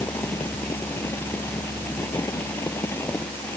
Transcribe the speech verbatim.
(no speech)